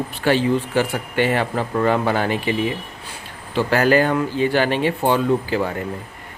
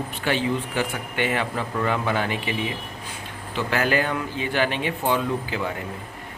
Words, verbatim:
का यूज़ कर सकते हैं अपना प्रोग्राम बनाने के लिए। तो पहले हम ये जानेंगे फॉर लूप के बारे में।